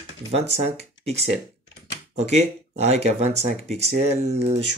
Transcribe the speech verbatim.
vingt-cinq pixels. Ok, avec vingt-cinq pixels.